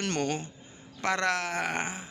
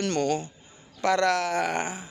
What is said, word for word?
mo para